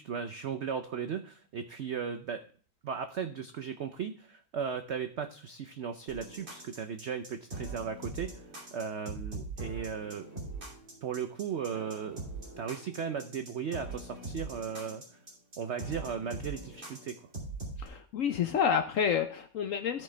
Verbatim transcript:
tu dois jongler entre les deux. Et puis, euh, bah, bah, après, de ce que j'ai compris, euh, tu n'avais pas de soucis financiers là-dessus, puisque tu avais déjà une petite réserve à côté. Euh, et euh, pour le coup, euh, tu as réussi quand même à te débrouiller, à t'en sortir, euh, on va dire, euh, malgré les difficultés, quoi. Oui, c'est ça. Après, euh, bon, même même si